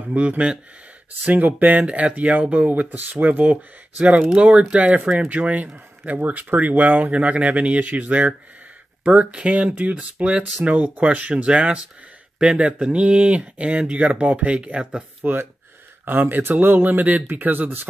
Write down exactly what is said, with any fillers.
movement. Single bend at the elbow with the swivel. It's got a lower diaphragm joint that works pretty well. You're not going to have any issues there. Burke can do the splits, no questions asked. Bend at the knee, and you got a ball peg at the foot. Um, it's a little limited because of the